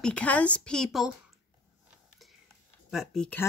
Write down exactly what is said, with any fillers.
because people, but because